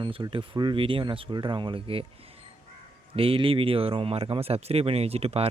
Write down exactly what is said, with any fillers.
சொல்லிட்டு full video நான் சொல்கிறேன் உங்களுக்கு. டெய்லி வீடியோ வரும், மறக்காமல் சப்ஸ்கிரைப் பண்ணி வச்சுட்டு பாருங்கள்.